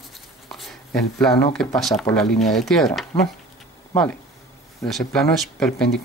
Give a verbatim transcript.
el plano que pasa por la línea de tierra, ¿no? Vale, ese plano es perpendicular